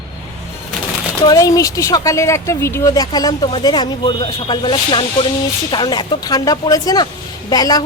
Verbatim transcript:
তোমাদের এই মিষ্টি সকালের একটা ভিডিও দেখালাম তোমাদের। আমি ভোর সকালবেলা স্নান করে নিয়েছি, কারণ এত ঠান্ডা পড়েছে না, বেলা